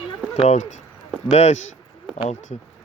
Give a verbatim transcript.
dört, beş, altı.